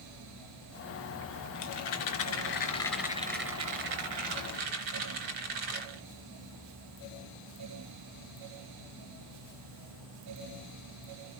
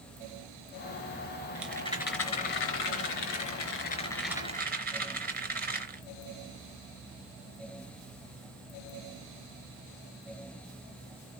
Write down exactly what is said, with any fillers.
(no speech)